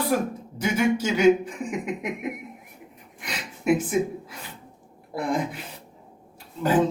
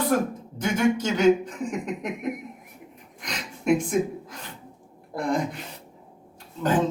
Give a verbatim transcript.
Düdük gibi. Neyse. Ben